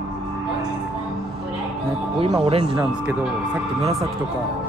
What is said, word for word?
ここ今オレンジなんですけど、さっき紫とか